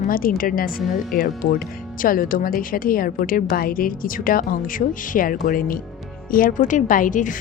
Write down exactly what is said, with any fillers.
মাত international airport. চলো তোমাদের সাথে এয়ারপোর্টের বাইরের কিছুটা অংশ শেয়ার করে নিই। এয়ারপোর্টের বাইরের